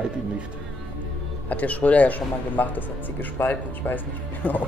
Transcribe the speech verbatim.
Nicht. Hat der Schröder ja schon mal gemacht, das hat sie gespalten. Ich weiß nicht, ob